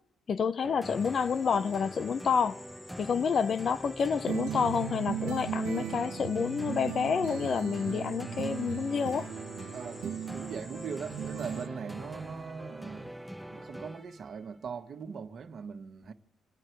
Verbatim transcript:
Thì tôi thấy là sợi bún đau bún bò thì phải là sợi bún to, thì không biết là bên đó có kiếm được sợi bún to không, hay là cũng lại ăn mấy cái sợi bún nó bé bé cũng như là mình đi ăn mấy cái bún riêu á. À, cũng dạng bún riêu đó, tức là bên này nó, nó không có mấy cái sợi mà to cái bún bò Huế mà mình hay